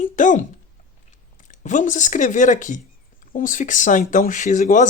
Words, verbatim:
Então, vamos escrever aqui. Vamos fixar então x igual a